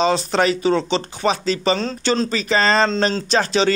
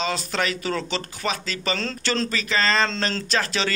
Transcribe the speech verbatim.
ออสไตรตุรกฎควาติปังจนปีการหนึ่งจักร